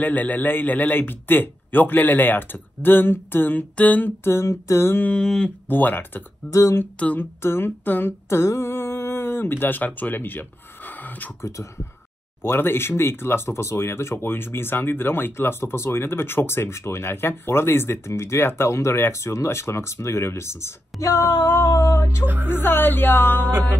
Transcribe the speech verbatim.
Leleleley leleley bitti. Yok leleley artık. Dın dın dın dın dın. Bu var artık. Dın dın dın dın dın. Bir daha şarkı söylemeyeceğim. Çok kötü. Bu arada eşim de ilk The Last of Us'ı oynadı. Çok oyuncu bir insan değildir ama ilk The Last of Us'ı oynadı ve çok sevmişti oynarken. Orada izlettim videoyu. Hatta onun da reaksiyonunu açıklama kısmında görebilirsiniz. Ya çok güzel ya.